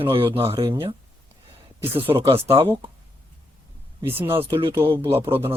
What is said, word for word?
одна гривня. Після сорока ставок вісімнадцятого лютого була продана